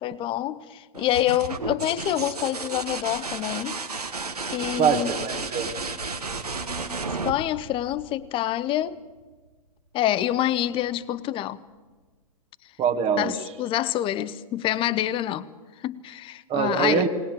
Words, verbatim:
Foi bom. E aí eu, eu conheci alguns países ao redor também. Quais você E conheceu? Espanha, França, Itália, é, e uma ilha de Portugal. Qual As- delas? Os Açores. Não foi a Madeira, não. Ah, A- aí,